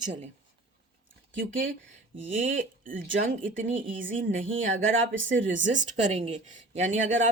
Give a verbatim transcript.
चले, क्योंकि ये जंग इतनी इजी नहीं है। अगर आप इससे रेजिस्ट करेंगे, यानी अगर आप